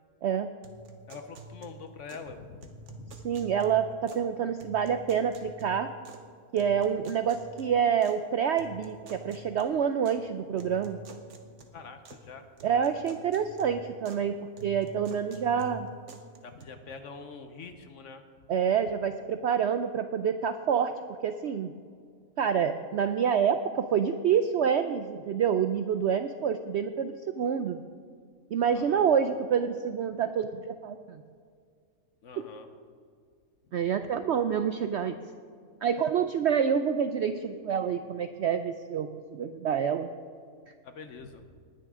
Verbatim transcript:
É. Ela falou que tu mandou pra ela? Sim, ela tá perguntando se vale a pena aplicar, que é um negócio que é o pré-I B, que é pra chegar um ano antes do programa. Caraca, já. É, eu achei interessante também, porque aí pelo menos já... Já, já pega um ritmo, né? É, já vai se preparando pra poder estar tá forte, porque assim, cara, na minha época foi difícil o Enes, entendeu? O nível do Enes, pô, eu estudei no Pedro segundo. Imagina hoje que o Pedro segundo tá todo preparado. Aham. Aí é até bom mesmo chegar antes. Aí quando eu tiver aí, eu vou ver direitinho com ela aí como é que é, ver se eu consigo ajudar ela. Ah, beleza.